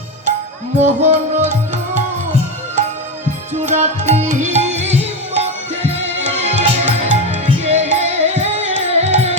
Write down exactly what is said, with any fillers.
মোহন চূড়াটি